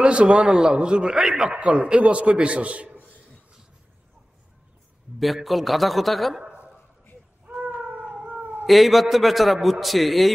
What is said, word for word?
সুবহানাল্লাহ হুজুর এই বক্কল এই বস কই পেছস বেকল গাধা কোথাকার এইবার তো বেচারা বুঝছে এই